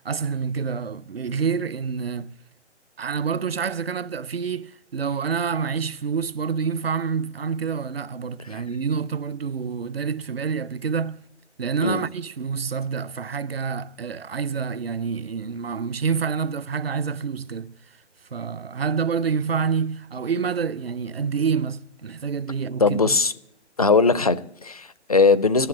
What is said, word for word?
اسهل من كده، غير ان انا برضو مش عارف اذا كان ابدا فيه لو انا معيش فلوس، برضو ينفع اعمل أعمل كده ولا لا. برضو يعني دي نقطة برضو دارت في بالي قبل كده، لان انا مم. معيش فلوس ابدا في حاجة آه، عايزة يعني ما- مش هينفع ان انا ابدا في حاجة عايزة فلوس كده. فهل ده برضو ينفعني، او ايه مدى يعني قد ايه مثلا محتاج قد ايه او طب كده؟ بص، هقول لك حاجة. آه، بالنسبة